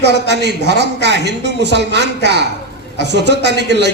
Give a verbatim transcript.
करतानी धर्म का हिंदू मुसलमान का सोचतानी के